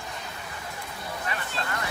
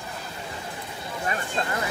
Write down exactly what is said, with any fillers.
That's all right.